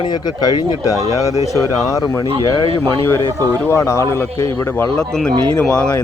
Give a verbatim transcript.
പണിയൊക്കെ കഴിഞ്ഞിട്ട് ഏകദേശം ഒരു ആറ് മണി ഏഴ് മണി വരെയൊക്കെ ഒരുപാട് ആളുകളൊക്കെ ഇവിടെ വള്ളത്തുനിന്ന് മീൻ വാങ്ങാൻ